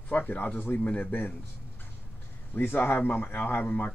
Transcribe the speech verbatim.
Fuck it, I'll just leave them in their bins. At least I'll have them on my, I'll have them in my